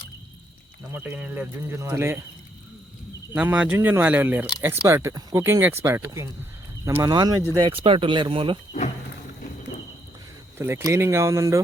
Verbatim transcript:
ನಮ್ಮೊಟ್ಟಿಗೆ ಜುಂಜುನ್ ವಾಲೆ ನಮ್ಮ ಜುಂಜುನ್ ವಾಲೆ ಒಳ್ಳೆಯರು ಎಕ್ಸ್ಪರ್ಟ್ ಕುಕಿಂಗ್ ಎಕ್ಸ್ಪರ್ಟ್ ನಮ್ಮ ನಾನ್ ವೆಜ್ದ ಎಕ್ಸ್ಪರ್ಟ್ ಒಳ್ಳೆಯರು ಮೂಲು ತಲೆ ಕ್ಲೀನಿಂಗ್ ಆವೊಂದುಂಡು